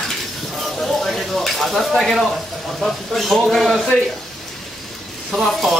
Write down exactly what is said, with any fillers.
当たったけど、効果が薄い。そばっぱは